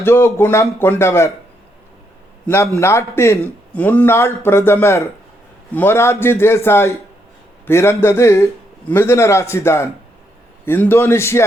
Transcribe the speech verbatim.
ரஜோ குணம் கொண்டவர். நம் நாட்டின் முன்னாள் பிரதமர் மொரார்ஜி தேசாய் பிறந்தது மிதுன ராசிதான். இந்தோனேஷியா